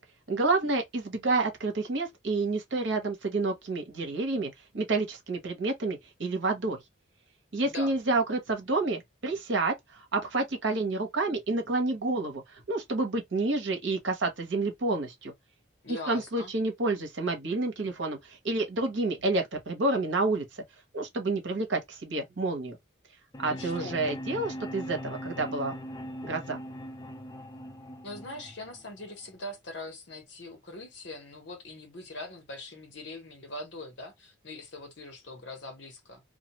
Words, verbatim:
Главное, избегай открытых мест и не стой рядом с одинокими деревьями, металлическими предметами или водой. Если Да. нельзя укрыться в доме, присядь, обхвати колени руками и наклони голову, ну, чтобы быть ниже и касаться земли полностью. Ни в коем Ясно. случае не пользуйся мобильным телефоном или другими электроприборами на улице, ну, чтобы не привлекать к себе молнию. А ты уже делал что-то из этого, когда была гроза? Но знаешь, я на самом деле всегда стараюсь найти укрытие, ну вот и не быть рядом с большими деревьями или водой, да, ну если вот вижу, что гроза близко.